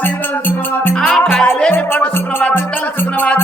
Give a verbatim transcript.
ఆ కాయలేని పండు శుక్రవారం తల శుక్రవారం